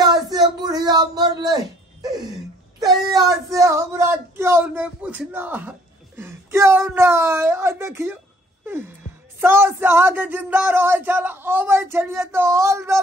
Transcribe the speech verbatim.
से बुढ़िया मर ले तैया से हमरा क्यों नहीं पूछना है क्यों नहीं देखियो सास आगे जिंदा रहे चल आवे छलिए तो